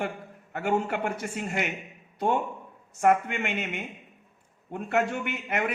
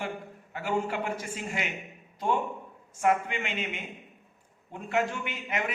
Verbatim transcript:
अगर उनका परचेसिंग है तो सातवें महीने में उनका जो भी एवरेज